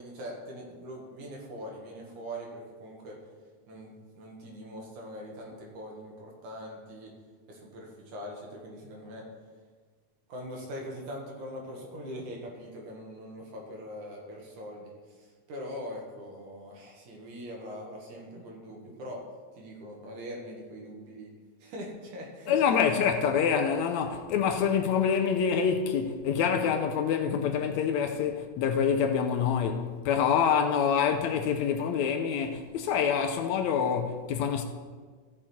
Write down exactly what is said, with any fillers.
cioè te ne, lo, viene fuori, viene fuori perché comunque non, non ti dimostra magari tante cose importanti e superficiali, eccetera, quindi secondo me quando stai così tanto con una persona vuol dire che hai capito che non, non lo fa per, per soldi, però ecco, sì, lui avrà, avrà sempre quel dubbio, però ti dico, averne di quei dubbi lì. cioè... eh no, beh, certo, averne, no, no, eh, ma sono i problemi dei ricchi, è chiaro che hanno problemi completamente diversi da quelli che abbiamo noi, però hanno altri tipi di problemi e, e sai, a suo modo ti fanno